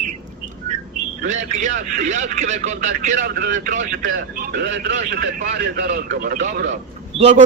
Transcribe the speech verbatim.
Я, я з ким контактував, не трошите, не трошите пари за розговор, добро?